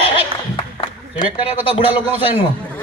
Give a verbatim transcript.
ସେ ବେକାରିଆ କଥା ବୁଢା ଲୋକଙ୍କ ସାଙ୍ଗେ ନୁହଁ।